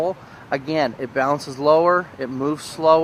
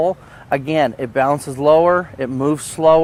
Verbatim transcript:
Again, it bounces lower, it moves slower.